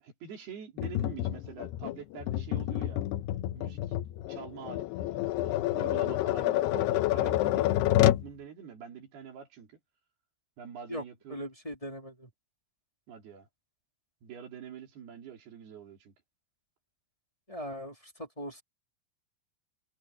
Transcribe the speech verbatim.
Bir de şeyi denedin mi hiç mesela tabletlerde şey oluyor ya, müzik çalma aleti. Bunu denedin mi? Bende bir tane var çünkü. Ben bazen Yok, yapıyorum. Öyle bir şey denemedim. Hadi ya. Bir ara denemelisin bence, aşırı güzel oluyor çünkü. Ya fırsat olursa